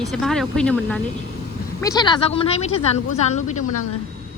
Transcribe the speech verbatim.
एसे बाहेरायाव फैनो मोननानै मेथाइ लाजागौमोनहाय मेथाइ जानगौ जानो लुबैदोंमोन आङो